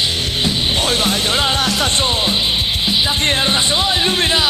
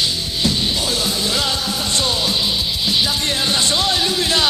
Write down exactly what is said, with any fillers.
Hoy va a llorar hasta el sol, la tierra se va a iluminar.